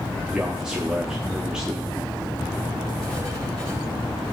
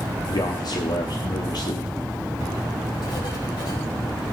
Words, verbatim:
The officer left nervously.